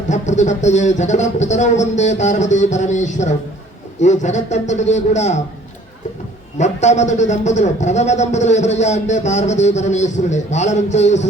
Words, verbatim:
प्रतिपत्तये जगतः पितरौ वंदे पार्वती परमेश्वरौ ఈ జగత్తంతటికి కూడా మొట్టమొదటి దంపతులు ప్రథమ దంపతులు ఎవరయ్యా అంటే పార్వతీ పరమేశ్వరుడే. వాళ్ళ నుంచే